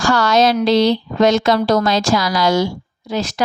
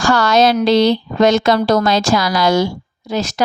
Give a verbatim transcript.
Hi అండి, welcome to my channel. Rest